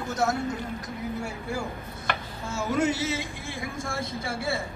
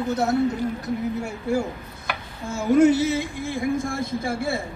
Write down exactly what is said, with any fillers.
고자 하는 그런 큰 의미가 있고요. 아, 오늘 이, 이 행사 시작에